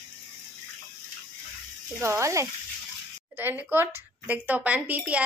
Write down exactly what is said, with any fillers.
Gole. Raincoat. देख तो pan P P